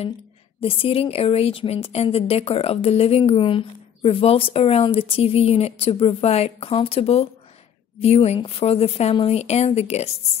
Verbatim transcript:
The seating arrangement and the decor of the living room revolves around the T V unit to provide comfortable viewing for the family and the guests.